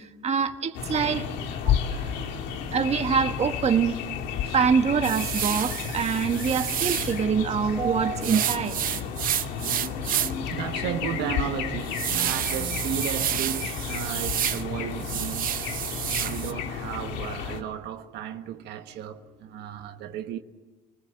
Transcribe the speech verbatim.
Uh, it's like uh, we have opened Pandora's box and we are still figuring out what's inside. That's a good analogy. And the speed at which uh, it's evolving means uh, we don't have uh, a lot of time to catch up. Uh, the, regu-